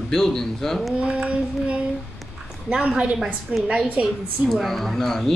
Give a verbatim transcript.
Buildings, huh? Mm-hmm. Now I'm hiding my screen. Now you can't even see where nah, I'm at. Nah,